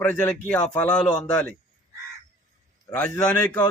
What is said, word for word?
ప్రజలకి ఆ ఫలాలు అందాలి. రాజధానే కాదు,